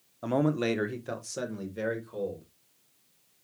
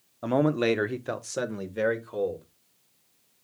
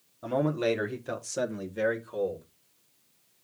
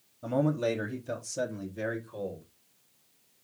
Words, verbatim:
A moment later he felt suddenly very cold.